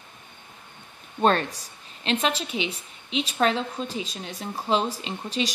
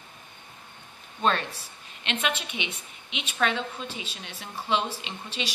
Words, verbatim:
words. In such a case, each part of the quotation is enclosed in quotation